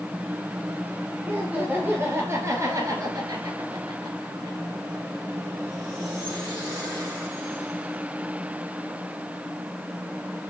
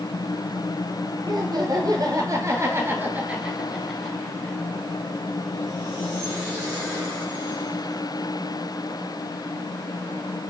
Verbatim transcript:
(no speech)